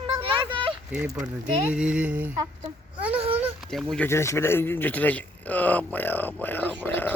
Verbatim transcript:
Şey pardon. Değil değil değil. Taktım. Ana ana. Ya bu götüreç bile götüreç. Yapma yapma yapma.